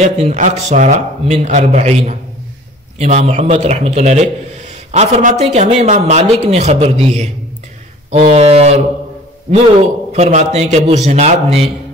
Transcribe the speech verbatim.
अक्सर मिन अरबईन। इमाम मोहम्मद रहमतुल्लाह अलैह आप फरमाते हैं कि हमें इमाम मालिक ने खबर दी है, और वो फरमाते हैं कि अबू ज़िनाद ने